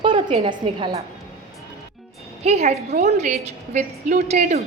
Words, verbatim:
परत येण्यास निघाला. He had grown rich with looted